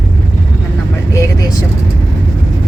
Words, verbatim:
നമ്മൾ ഏകദേശം